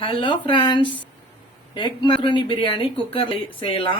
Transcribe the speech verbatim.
Hello friends, egg macaroni biryani cooker செய்யலாம்.